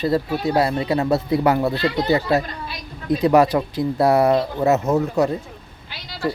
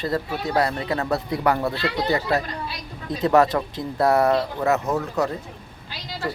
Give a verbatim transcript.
দেশের প্রতি বা আমেরিকান এম্বাসি থেকে বাংলাদেশের প্রতি একটা ইতিবাচক চিন্তা ওরা হোল্ড করে। তো